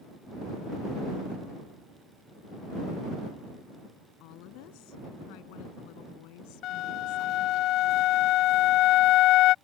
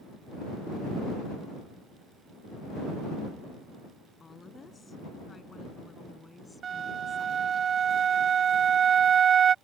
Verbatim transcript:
All of us? Cried one of the little boys in excitement.